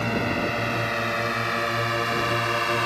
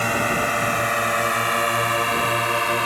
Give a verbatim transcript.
(no speech)